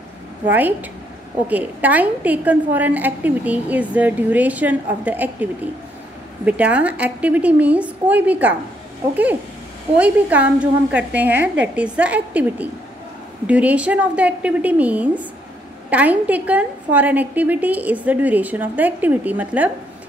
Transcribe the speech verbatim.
right? Okay, time taken for an activity is the duration of the activity. बेटा activity means कोई भी काम, okay? कोई भी काम जो हम करते हैं that is the activity. Duration of the activity means time taken for an activity is the duration of the activity. मतलब